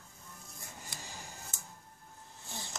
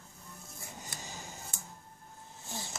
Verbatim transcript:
(no speech)